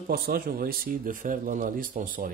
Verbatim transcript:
passage, on va essayer de faire l'analyse tensorielle.